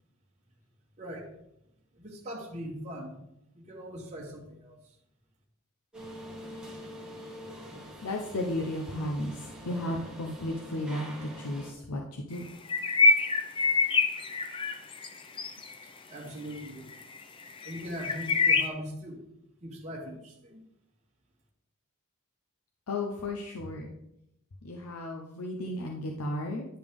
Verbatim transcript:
Right. If it stops being fun, you can always try something else. That's the beauty of hobbies. You have complete freedom to choose what you do. Absolutely. And you can have multiple hobbies too. Keeps life interesting. Oh, for sure. You have reading and guitar.